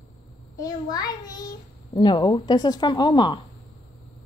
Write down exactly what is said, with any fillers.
And Wiley. No, this is from Oma.